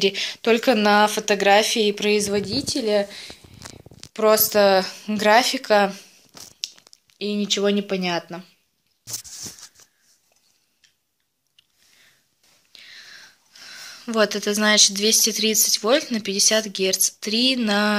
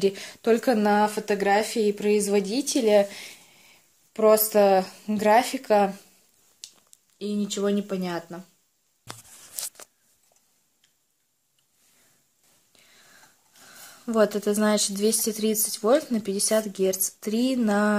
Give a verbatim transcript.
Только на фотографии производителя просто графика и ничего не понятно. Вот, это значит двести тридцать вольт на пятьдесят герц. три на